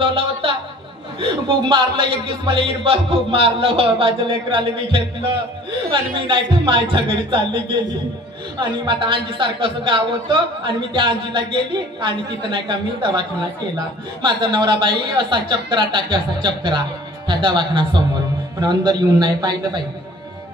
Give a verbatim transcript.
होता खूप मारलं. एक दिवस मला इरबा खूप मारलं. माझ्या लेकराला मी घेतलं आणि मी नाही तर माझ्या घरी चालली गेली आणि माझा आंजी सारखं असं गाव होतं आणि मी त्या आंजीला गेली आणि तिथं नाही का मी दवाखाना केला. माझा नवरा बाई असा चक्रा टाके असा चक्रा त्या दवाखाना समोर पण अंदर येऊन नाही पाहिलं बाई.